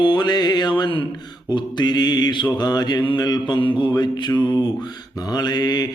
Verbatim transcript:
പോലെ അവൻ ഒത്തിരി സ്വകാര്യങ്ങൾ പങ്കുവച്ചു. നാളെ